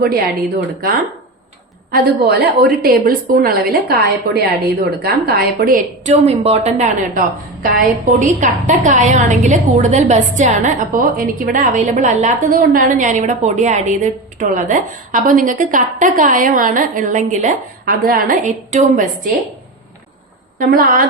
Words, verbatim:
പൊടി ആഡ് ചെയ്ത് കൊടുക്കാം. അതുപോലെ ഒരു ടേബിൾ സ്പൂൺ അളവിൽ കായപ്പൊടി ആഡ് ചെയ്ത് കൊടുക്കാം. കായപ്പൊടി ഏറ്റവും ഇമ്പോർട്ടന്റ് ആണ് കേട്ടോ. കായപ്പൊടി കട്ട കായമാണെങ്കിൽ കൂടുതൽ ബെസ്റ്റ് ആണ്. അപ്പോൾ എനിക്കിവിടെ അവൈലബിൾ അല്ലാത്തത് കൊണ്ടാണ് ഞാനിവിടെ പൊടി ആഡ് ചെയ്തിട്ടുള്ളത്. അപ്പൊ നിങ്ങൾക്ക് കട്ട കായമാണ് ഉള്ളെങ്കിൽ അതാണ് ഏറ്റവും ബെസ്റ്റ്. നമ്മൾ